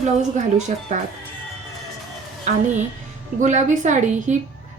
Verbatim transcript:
Blouse घालू शकतात. आणि गुलाबी साडी ही